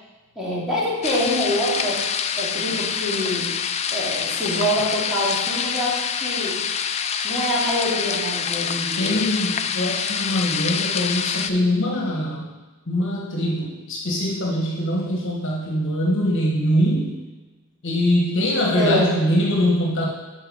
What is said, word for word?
É, deve ter, né? Eu acredito que é, se joga totalzinho, eu acho que não é a maioria, mas hoje em dia. Eu acho que na Amazônia atualmente só tem uma, uma tribo especificamente que não tem contato humano nenhum. E tem, na verdade, o mínimo de um contato